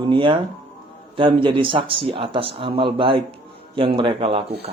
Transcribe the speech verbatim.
dunia dan menjadi saksi atas amal baik yang mereka lakukan.